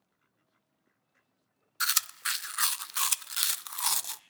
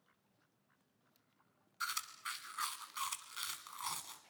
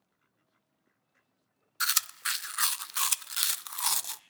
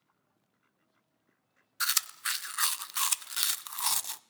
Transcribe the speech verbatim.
(no speech)